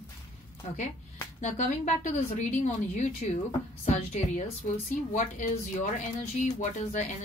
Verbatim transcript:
Okay, now coming back to this reading on YouTube, Sagittarius, we'll see what is your energy, what is the energy